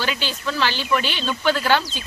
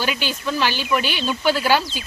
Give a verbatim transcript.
ஒரு டீஸ்பூன் மல்லிப்பொடி, முப்பது gram chicken